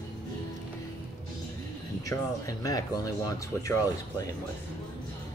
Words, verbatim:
And Charles and Mac only wants what Charlie's playing with.